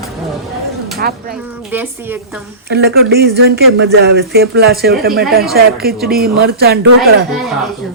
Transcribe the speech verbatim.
Half price દેશી એકદમ. એટલે કે ડીશ જોઈને કે મજા આવે. થેપલા, સેવ ટમેટા શાક, ખીચડી, મરચાં, ઢોકળા.